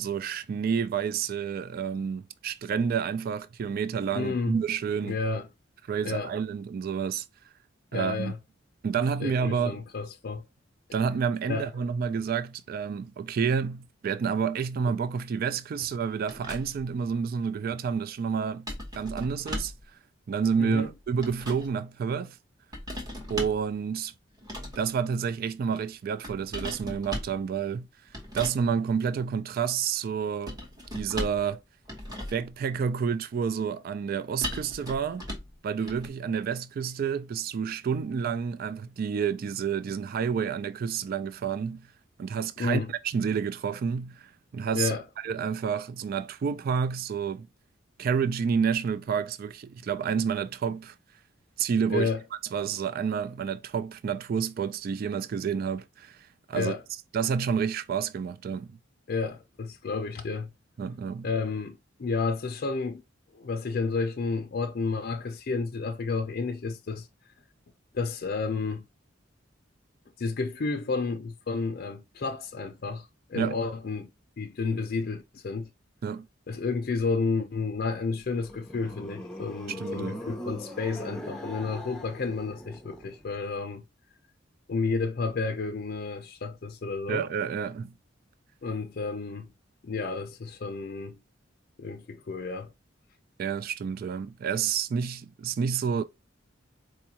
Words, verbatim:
so schneeweiße, ähm, Strände einfach kilometerlang, Mhm. wunderschön, Ja. Fraser Ja. Island und so was. Ja, Ähm, ja. und dann hatten Stelle wir ich mir aber schon krass vor. dann hatten wir am Ende Ja. aber noch mal gesagt, ähm, okay, wir hätten aber echt noch mal Bock auf die Westküste, weil wir da vereinzelt immer so ein bisschen so gehört haben, dass schon noch mal ganz anders ist. Und dann sind wir Mhm. übergeflogen nach Perth und das war tatsächlich echt noch mal richtig wertvoll, dass wir das noch mal gemacht haben, weil das noch mal ein kompletter Kontrast zu dieser Backpacker-Kultur so an der Ostküste war, weil du wirklich an der Westküste bist du stundenlang einfach die, diese, diesen Highway an der Küste lang gefahren und hast keine Mhm. Menschenseele getroffen und hast Ja. halt einfach so Naturparks, so Carragini National Park ist wirklich, ich glaube, eins meiner Top-Ziele, wo ich Ja. jemals war. Es ist so einmal meiner Top-Naturspots, die ich jemals gesehen habe. Also Ja. das, das hat schon richtig Spaß gemacht. Ja. Ja. Das glaube ich dir. Ja, ja. Ähm, ja, es ist schon, was ich an solchen Orten mag, es hier in Südafrika auch ähnlich ist, dass, dass ähm, dieses Gefühl von, von ähm, Platz einfach in Ja, Orten, die dünn besiedelt sind, ja, ist irgendwie so ein, ein, ein schönes Gefühl, finde ich. So ein, so stimmt. ein Ja. Gefühl von Space einfach. Und in Europa kennt man das nicht wirklich, weil ähm, um jede paar Berge irgendeine Stadt ist oder Ja, so. ja, ja. Und ähm, ja, das ist schon irgendwie cool, ja. Ja, das stimmt. Ja. Er ist nicht, ist nicht so